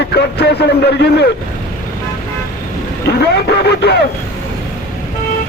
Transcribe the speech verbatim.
Cut చేసడం జరిగింది. ఇదే ప్రభుత్వం